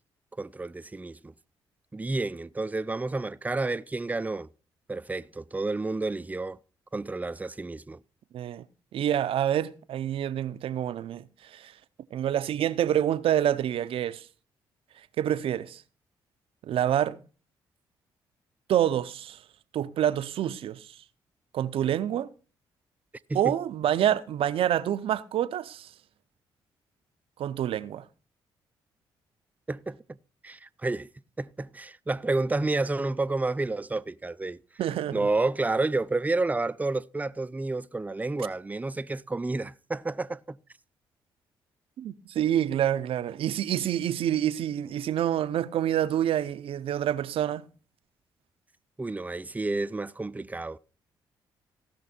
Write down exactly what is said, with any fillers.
Control de sí mismo. Bien, entonces vamos a marcar a ver quién ganó. Perfecto, todo el mundo eligió controlarse a sí mismo. Eh, y a, a ver, ahí yo ten- tengo una. me- Tengo la siguiente pregunta de la trivia, que es, ¿qué prefieres? ¿Lavar todos tus platos sucios con tu lengua o bañar, bañar a tus mascotas con tu lengua? Oye, las preguntas mías son un poco más filosóficas, sí. No, claro, yo prefiero lavar todos los platos míos con la lengua, al menos sé que es comida. Sí, claro, claro. ¿Y si, y si, y si, y si, y si no, no es comida tuya y, y es de otra persona? Uy, no, ahí sí es más complicado.